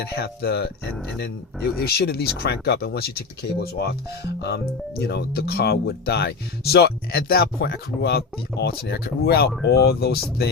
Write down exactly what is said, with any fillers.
and have the and and then it, it should at least crank up, and once you take the cables off, um, you know, the car would die. So at that point, I could rule out the alternator. I could rule out all those things.